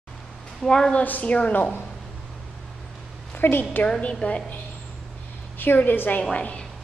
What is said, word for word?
Wireless urinal. Pretty dirty, but here it is anyway.